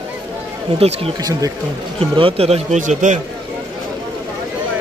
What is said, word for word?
Hotels की location देखता हूँ क्योंकि मुराद रश बहुत ज़्यादा है।